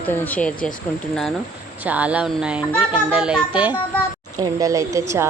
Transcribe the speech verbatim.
Share చేసుకుంటున్నాను. చాలా ఉన్నాయండి. ఎండలైతే ఎండలైతే చాలా